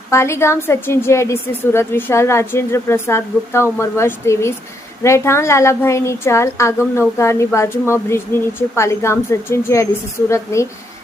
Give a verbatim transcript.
पाली गाम सचिन जीआईડીસી સુરત વિશાલ રાજેન્દ્ર પ્રસાદ ગુપ્તા ઉંમર વર્ષ ત્રેવીસ રહેઠાણ લાલાભાઈની ચાલ આગમ નવકારની બાજુમાં બ્રિજની નીચે પાલી ગામ સચિન જીઆઈડીસી સુરતની